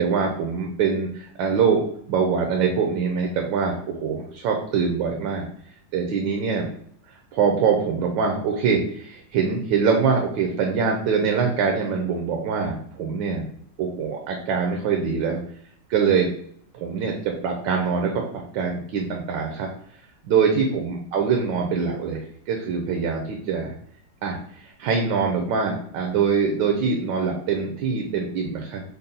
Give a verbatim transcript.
แต่ว่าผมเป็นอ่าโรคเบาหวานอะไรพวกนี้ไหมแต่ว่าโอ้โฮชอบตื่นบ่อยมากแต่ทีนี้เนี่ยพอพอผมแบบว่าโอเคเห็นเห็นแล้วว่าโอเคสัญญาณเตือนในร่างกายเนี่ยมันบ่งบอกว่าผมเนี่ยโอ้โฮอาการไม่ค่อยดีแล้วก็เลยผมเนี่ยจะปรับการนอนแล้วก็ปรับการกินต่างๆครับโดยที่ผมเอาเรื่องนอนเป็นหลักเลยก็คือพยายามที่จะอ่ะให้นอนแบบว่าอ่าโดยโดยที่นอนหลับเต็มที่เต็มอิ่มนะครับ